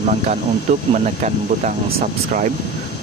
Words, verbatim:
Mangkan untuk menekan butang subscribe